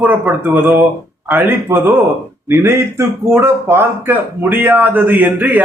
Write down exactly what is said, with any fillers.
அப்புறப்படுத்துவதோ அழிப்பதோ நினைத்து கூட பார்க்க முடியாதது என்று